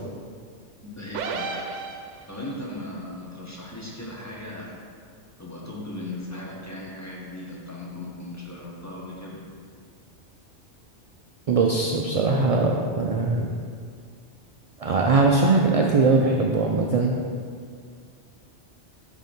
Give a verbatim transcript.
ده ايه؟ طب انت ما ترشحليش كده حاجه تبقى طب بالنسبه لك، يعني حاجه جديده بتاع ممكن مش جربتها قبل كده. بص بصراحة، آه، هرشح لك الأكل اللي أنا بحبه عامة.